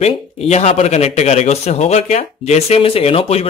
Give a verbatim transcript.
Pin यहां पर connect करेगा। उससे होगा क्या, जैसे हम इसे एनो पुश